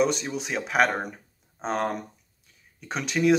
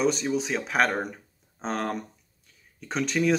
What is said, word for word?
you will see a pattern. Um, he continues